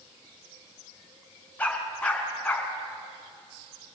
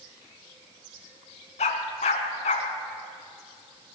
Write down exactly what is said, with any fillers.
(no speech)